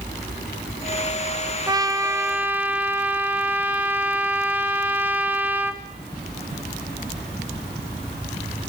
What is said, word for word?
(no speech)